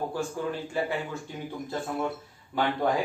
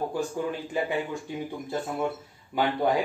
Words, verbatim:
Focus करून इथल्या काही गोष्टी मी तुमच्या समोर मांडतो आहे।